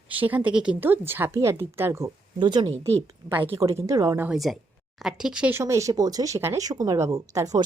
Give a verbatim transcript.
সেখান থেকে কিন্তু ঝাঁপি আর দীপ্তার ঘো দুজনেই দীপ বাইকে করে কিন্তু রওনা হয়ে যায়। আর ঠিক সেই সময় এসে পৌঁছয় সেখানে সুকুমার বাবু তার ফোর্স